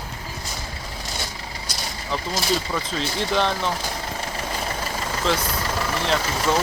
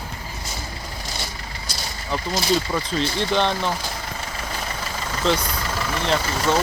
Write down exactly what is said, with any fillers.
Автомобіль працює ідеально, без ніяких зауважень.